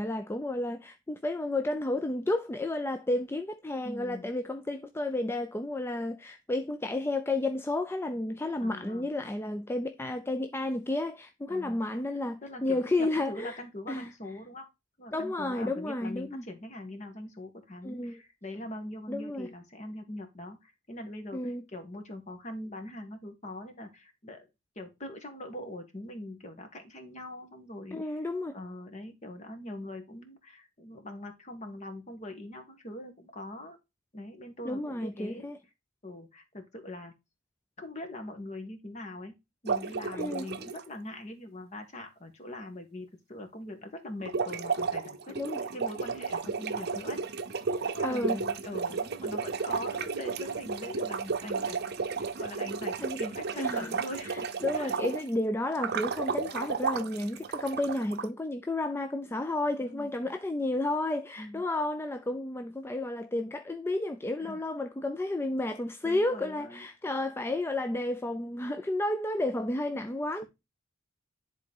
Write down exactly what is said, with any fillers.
Gọi là, cũng, gọi là, phải mọi người tranh thủ từng chút để, gọi là, tìm kiếm khách hàng, gọi là, Ừm. tại vì công ty của tôi về đà cũng, gọi là, phải cũng chạy theo cây doanh số khá là khá là mạnh, À. với lại là K-P-I K-P-I này kia ấy, cũng khá là Ừm. mạnh nên là Tức là, nhiều kiểu, khi mọi là thứ là căn cứ vào doanh à. số, đúng không? Tức là Đúng căn cứ rồi, vào đúng cái việc rồi, là mình đúng phát rồi. triển khách hàng như nào, doanh số của tháng Ừm. đấy là bao nhiêu, bao Đúng nhiêu thì rồi. là sẽ ăn theo thu nhập đó. Thế là bây giờ, Ừm. kiểu, môi trường khó khăn, bán hàng các thứ khó nên là đ kiểu, tự trong nội bộ của chúng mình, kiểu, đã cạnh tranh nhau, xong rồi, Ừm, đúng rồi. ờ, đấy, kiểu, đã nhiều người cũng bằng mặt không bằng lòng, không vừa ý nhau các thứ là cũng có. Đấy, bên tôi là Đúng cũng như rồi, kiểu thế. thế. Ừ, thật sự là không biết là mọi người như thế nào ấy. Mình đi làm thì mình cũng rất là ngại cái việc mà va chạm ở chỗ làm, bởi vì thực sự là công việc đã rất là mệt rồi mà còn phải giải quyết Đúng những cái rồi. mối quan hệ ở trong công việc nữa ấy. Ừ. Ừm, ừ, nhưng mà nó vẫn có vấn đề giữa mình nên là đành phải, gọi là, đành phải tìm cách xoay sở thôi. Đúng rồi, kiểu, cái điều đó là, kiểu, không tránh khỏi. Thật ra là những cái c công ty nào thì cũng có những cái drama công sở thôi, thì quan Ừm. trọng là ít hay nhiều thôi, đúng Ừm. hông? Nên là cũng mình cũng phải, gọi là, tìm cách ứng biến, nhưng mà, kiểu, lâu Ừm. lâu mình cũng cảm thấy hơi bị mệt một Đúng xíu, gọi rồi là, đó. trời ơi, phải, gọi là, đề phòng nói nói đề phòng thì hơi nặng quá.